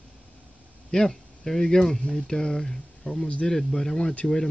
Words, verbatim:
yeah, there you go. It uh, almost did it, but I wanted to wait a